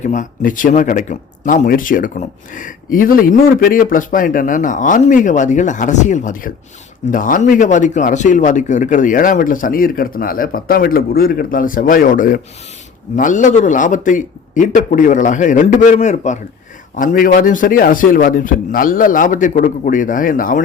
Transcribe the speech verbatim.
நிச்சயமாக கிடைக்கும். நான் முயற்சி எடுக்கணும். இதில் இன்னொரு பெரிய ப்ளஸ் பாயிண்ட் என்னன்னா, ஆன்மீகவாதிகள் அரசியல்வாதிகள். இந்த ஆன்மீகவாதிக்கும் அரசியல்வாதிக்கும் இருக்கிறது ஏழாம் வீட்டில் சனி இருக்கிறதுனால, பத்தாம் வீட்டில் குரு இருக்கிறதுனால, செவ்வாயோடு நல்லதொரு லாபத்தை ஈட்டக்கூடியவர்களாக ரெண்டு பேருமே இருப்பார்கள். ஆன்மீகவாதியும் சரி அரசியல்வாதியும் சரி நல்ல லாபத்தை கொடுக்கக்கூடியதாக இந்த ஆவணி